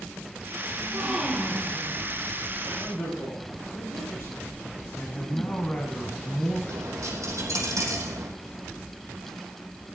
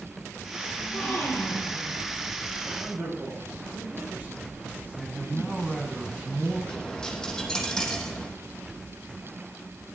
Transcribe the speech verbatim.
Wonderful. It is now rather smooth.